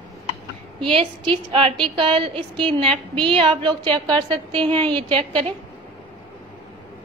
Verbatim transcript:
ये stitch article, इसकी नेक भी आप लोग चेक कर सकते हैं, ये चेक करें।